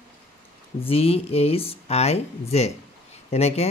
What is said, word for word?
G H আই J তেনেকৈ